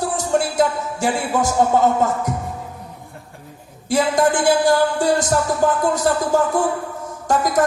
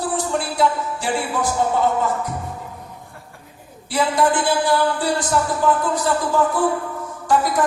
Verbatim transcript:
terus meningkat jadi bos opak-opak. Yang tadinya ngambil satu bakul satu bakul, tapi